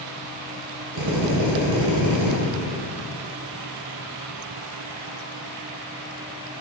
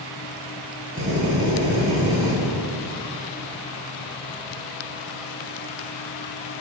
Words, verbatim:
(no speech)